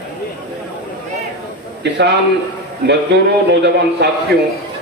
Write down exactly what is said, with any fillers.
किसान मजदूरों, नौजवान साथियों,